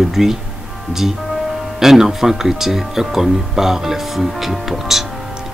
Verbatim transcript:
Aujourd'hui dit, un enfant chrétien est connu par les fruits qu'il porte.